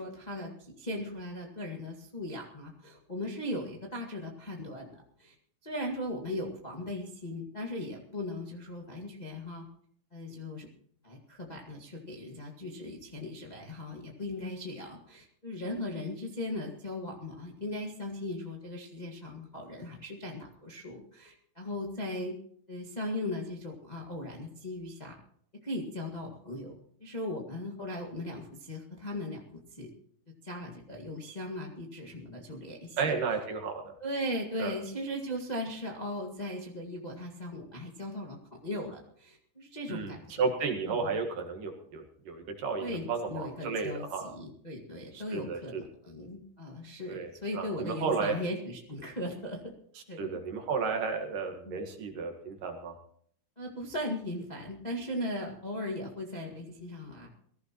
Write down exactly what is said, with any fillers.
说他的体现出来的个人的素养啊，我们是有一个大致的判断的。虽然说我们有防备心，但是也不能就是说完全哈，呃，就是哎刻板的去给人家拒之于千里之外哈，也不应该这样。就是人和人之间的交往嘛，应该相信说这个世界上好人还是占大多数，然后在呃相应的这种啊偶然的机遇下，也可以交到朋友。其实我们后来我们两夫妻和他们两夫妻就加了这个邮箱啊、地址什么的就联系。哎，那也挺好的。对对，嗯其实就算是哦，在这个异国他乡，我们还交到了朋友了，就是这种嗯，感觉。说不定以后还有可能有有有一个照应，能对，帮个有一个忙之类的哈。交集，对对，都是的，有可能。是的。啊，是，对，所以对啊，你们我的影后来响也挺深刻的，对。是的，你们后来还呃联系的频繁吗？呃，不算频繁，但是呢，偶尔也会在微信上啊